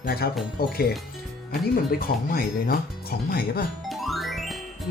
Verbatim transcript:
นะครับผมโอเคอันนี้เหมือนเป็นของใหม่เลยเนาะของใหม่ป่ะ